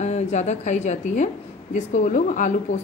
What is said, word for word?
ज़्यादा खाई जाती है, जिसको वो लोग आलू पोस्त